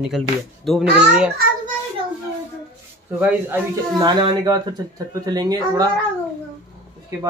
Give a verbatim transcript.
निकल रही है, धूप निकल रही है। तो गाइस अभी नहाने आने के बाद फिर छत पे चलेंगे थोड़ा, उसके बाद